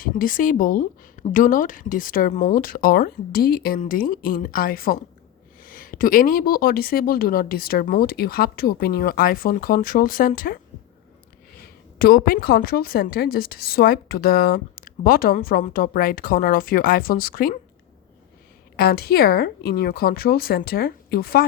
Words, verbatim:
disable Do Not Disturb mode or D N D in iPhone. To enable or disable Do Not Disturb mode, you have to open your iPhone Control Center. To open Control Center, just swipe to the bottom from top right corner of your iPhone screen. And here in your Control Center, you find